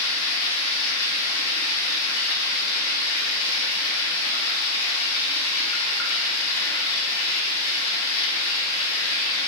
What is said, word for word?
(no speech)